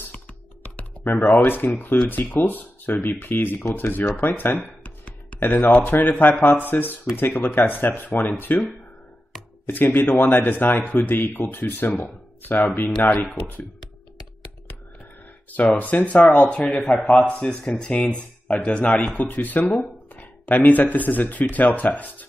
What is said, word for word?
remember, always includes equals, so it would be p is equal to zero point one zero. And then the alternative hypothesis, we take a look at steps one and two. It's going to be the one that does not include the equal to symbol. So that would be not equal to. So since our alternative hypothesis contains a does not equal to symbol, that means that this is a two-tailed test.